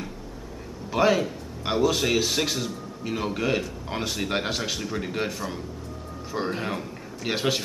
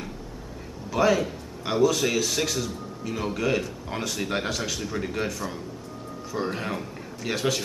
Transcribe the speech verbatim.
But I will say a six is, you know, good. Honestly, like that's actually pretty good from for him. Yeah, especially